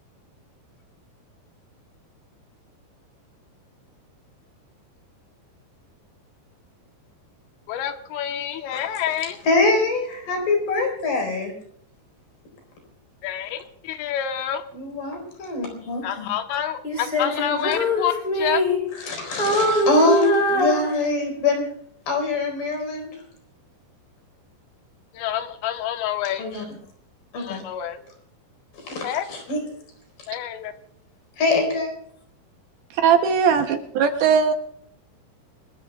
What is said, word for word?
What up, Queen? Hey. Hey, happy birthday. Thank you. You're welcome. I'm on my, you I'm on my way to Portugal. Oh, really? Been out here in Maryland? No, I'm, I'm on my way. Okay. I'm okay. on my way. Hey. Hey. Hey, Ika. Happy, happy birthday.